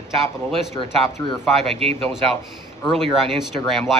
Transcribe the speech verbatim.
top of the list or a top three or five. I gave those out earlier on Instagram Live.